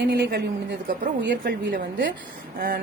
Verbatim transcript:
இடைநிலை கல்வி முடிஞ்சதுக்கு அப்புறம் உயர்கல்வியில வந்து